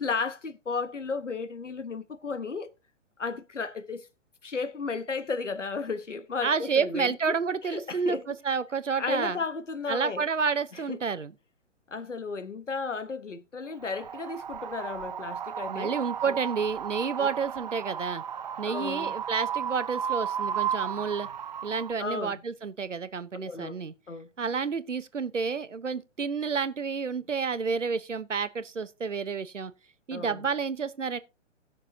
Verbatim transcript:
Plastic బాటిల్‌లో వేడి నీళ్ళు నింపుకొని అది క్ర అది షేప్ మెల్ట్ అయితది గదా! షేప్ ఆ మారిపోతది షేప్ మెల్ట్ వేడికి. అవ్వడం కూడా తెలుస్తుంది ఒక్కోసా ఒక్కో చోట. అయినా అలా తాగుతుందామె. కూడా వాడేస్తూ ఉంటారు. అసలు ఎంత అంటే లిటరల్లీ డైరెక్ట్‌గా తీసుకుంటున్నారామె ప్లాస్టిక్ అయితే. మళ్ళీ ఇంకోటండి నెయ్యి హ్మ్. బాటిల్స్ ఉంటాయి కదా! నెయ్యి అవును. ప్లాస్టిక్ బాటిల్స్‌లో వస్తుంది. కొంచెం అమూల్ ఇలాంటివన్నీ ఆ! బాటిల్స్ ఉంటాయి కదా! కంపెనీస్ అవును. అన్నీ. అవును. అలాంటివి తీసుకుంటే కొంచెం టిన్ లాంటివి ఉంటే అది వేరే విషయం. ప్యాకెట్స్ వస్తే వేరే విషయం. ఈ అవును. డబ్బాలు ఏం చేస్తున్నారంటే